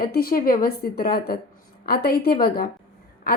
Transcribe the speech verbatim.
अतिशय व्यवस्थित राहतात. आता इथे बघा,